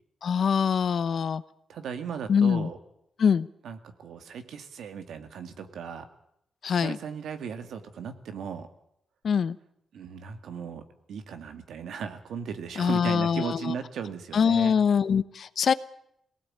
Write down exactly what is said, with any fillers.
ああ。ただ今だうん。と、うん。なんかこう再結成みたいな感じとか、久はい。々にライブやるぞとかなっても、うん。うん、なんかもういいかなみたいな、混んでるでしょみたいな気持ちにあなっちゃうんですよあ、ね。ああ、さい